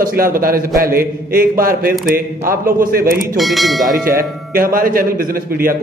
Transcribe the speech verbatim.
तफसीलात बताने से पहले एक बार फिर से आप लोगों से वही छोटी सी गुजारिश है कि हमारे चैनल बिजनेसपीडिया